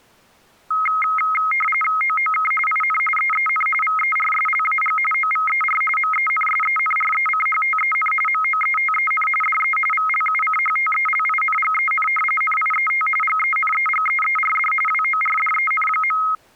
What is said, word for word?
(no speech)